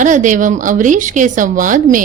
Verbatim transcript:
हमारा देवम अवरीश के संवाद में